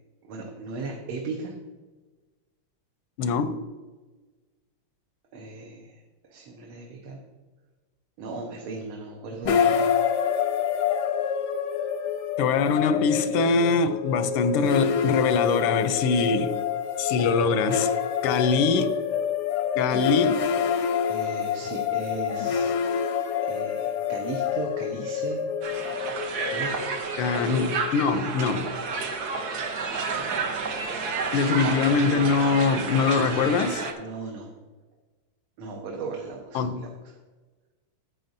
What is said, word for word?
Bueno, ¿no era épica? ¿No? Eh, si no era épica. No, me rindo, no me acuerdo de nada. Te voy a dar una pista bastante revel- reveladora, a ver si, si lo logras. Cali, Cali, Eh, sí, es eh, Calisto, Calice, ¿no? Cali. No, no, definitivamente no, no lo recuerdas. No, no, no me acuerdo cuál es la, música- la O- voz.